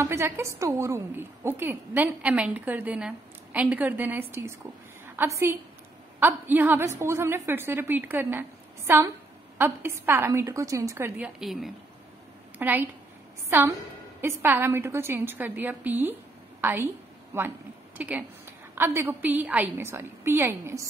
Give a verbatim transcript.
यहाँ पे जाके स्टोर होंगी। ओके, देन अमेंड कर देना है, एंड कर देना है इस चीज को। अब सी, अब यहाँ पर सपोज हमने फिर से रिपीट करना है सम, अब इस पैरामीटर को चेंज कर दिया ए में, राइट right? सम इस पैरामीटर को चेंज कर दिया पी आई वन में, ठीक है। अब देखो पी आई में, सॉरी पी आई में